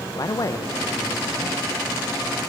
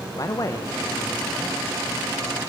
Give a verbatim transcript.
right away.